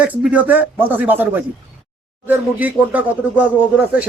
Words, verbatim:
Next ভিডিওতে বলতাছি বাঁচানো পাইছি মুরগি কোনটা কতটুকু ওজন আছে।